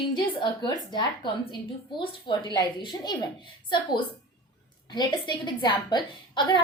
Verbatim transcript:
changes occurs that comes into post fertilization event. Suppose let us take an example. अगर